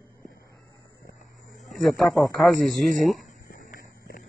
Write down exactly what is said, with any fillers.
This is the type of cars he's using.